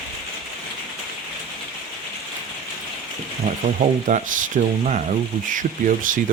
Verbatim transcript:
Right, if I hold that still now, we should be able to see the